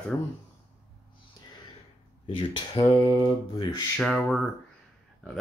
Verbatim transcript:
bathroom. Here's your tub with your shower.